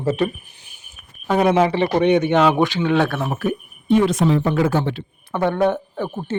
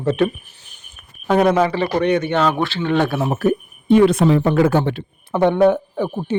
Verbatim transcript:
പറ്റും. അങ്ങനെ നാട്ടിലെ കുറേയധികം ആഘോഷങ്ങളിലൊക്കെ നമുക്ക് ഈ ഒരു സമയം പങ്കെടുക്കാൻ പറ്റും. അതല്ല കുട്ടി